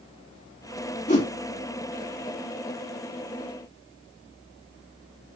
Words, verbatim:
(no speech)